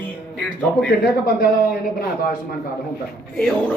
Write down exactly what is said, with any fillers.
ਬਾਪੂ ਕਿੰਨੇ ਕ ਬੰਦਿਆਂ ਦਾ ਇਹਨੇ ਬਣਾਤਾ ਆਯੁਸ਼ਮਾਨ ਕਾਰਡ ਹੁਣ ਤੱਕ? ਇਹ ਹੁਣ